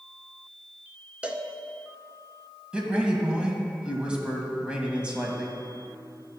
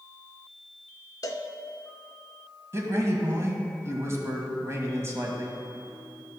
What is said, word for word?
"Get ready, boy," he whispered, reining in slightly.